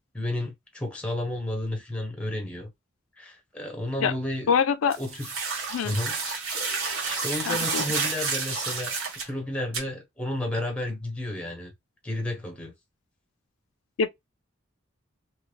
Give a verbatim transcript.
güvenin çok sağlam olmadığını filan öğreniyor. Eee, ondan Ya, bu dolayı arada o tür Hı Hı hı. İşte o yüzden o tür hobiler de mesela bu tür hobiler de onunla beraber gidiyor yani. Geride kalıyor. Ya